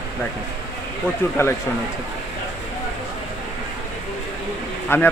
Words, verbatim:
দেখেন প্রচুর কালেকশন আছে। আমি